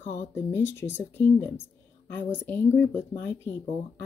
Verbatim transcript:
called the Mistress of Kingdoms. I was angry with my people.